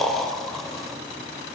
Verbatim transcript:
(no speech)